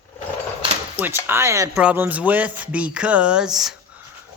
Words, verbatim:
which I had problems with because